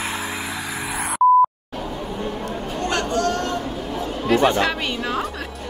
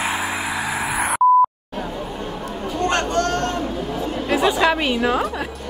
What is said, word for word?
Ese es Javi, ¿no?